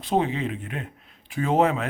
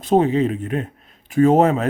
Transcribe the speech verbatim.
속에게 이르기를 주여와의 말